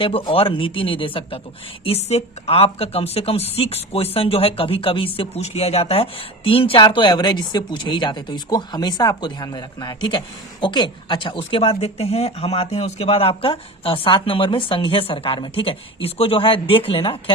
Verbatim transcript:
Active और नीति निर्देशक तत्व, इससे आपका कम से कम सिक्स क्वेश्चन जो है कभी कभी इससे पूछ लिया जाता है, तीन चार तो एवरेज इससे पूछे ही जाते, तो इसको हमेशा आपको ध्यान में रखना है, ठीक है। ओके, अच्छा उसके बाद देखते हैं हम आते हैं उसके बाद आपका सात नंबर में संघीय सरकार में, ठीक है। इसको जो है देख लेना।